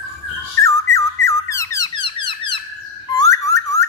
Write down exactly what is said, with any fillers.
(no speech)